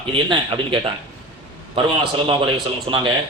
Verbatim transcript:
இது என்ன அப்படின்னு கேட்டாங்க. பெருமானார் ஸல்லல்லாஹு அலைஹி வஸல்லம் சொன்னாங்க,